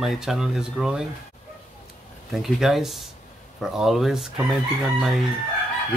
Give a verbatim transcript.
My channel is growing. Thank you guys for always commenting on my